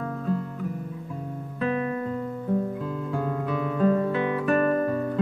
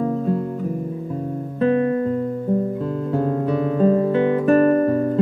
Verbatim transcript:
(no speech)